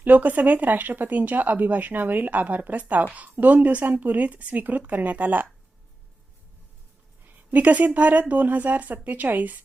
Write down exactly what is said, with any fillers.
लोकसभेत राष्ट्रपतींच्या अभिभाषणावरील आभार प्रस्ताव दोन दिवसांपूर्वीच स्वीकृत करण्यात आला. विकसित भारत दोन हजार सत्तेचाळीस